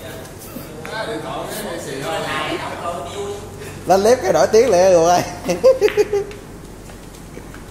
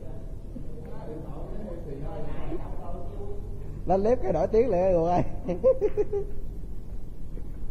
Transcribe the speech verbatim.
Lên clip cái nổi tiếng liền rồi.